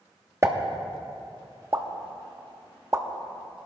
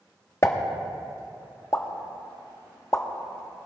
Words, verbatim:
(no speech)